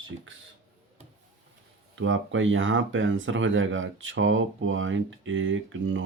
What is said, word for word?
Six. तो आपका यहाँ पे आंसर हो जाएगा छः पॉइंट एक नौ।